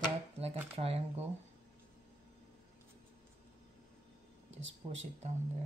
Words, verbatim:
that like a triangle. Just push it down there.